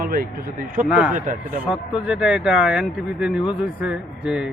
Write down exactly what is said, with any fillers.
ভাই একটু যদি সত্য যেটা সেটা সত্য যেটা এটা এনটিভিতে নিউজ হয়েছে যে